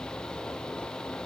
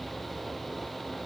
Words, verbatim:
(no speech)